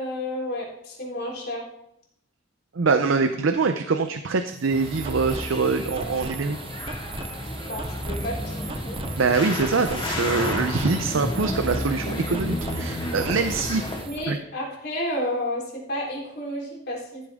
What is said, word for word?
Heu, ouais, c'est moins cher. Bah, non, mais complètement et puis comment tu prêtes des livres, heu, sur, heu, en en numérique? Bah, tu peux pas tout imprimer. Bah, oui, c'est ça, donc heu, le numérique s'impose comme la solution économique. Heu, même si Mais après, heu, c'est pas écologique parce qu'il f